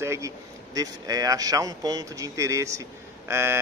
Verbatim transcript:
consegue é, achar um ponto de interesse é,